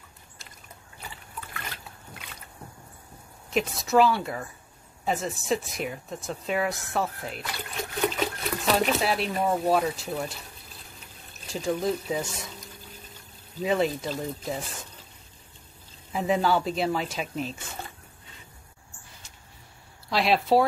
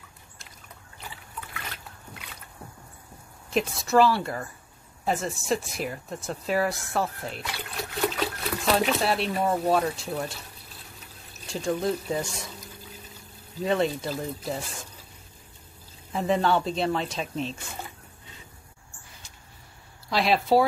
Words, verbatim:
gets stronger as it sits here. That's a ferrous sulfate. And so I'm just adding more water to it to dilute this, really dilute this. And then I'll begin my techniques. I have four